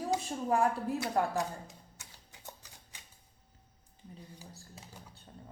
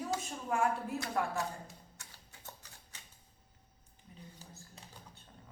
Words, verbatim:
New शुरुआत भी बताता है।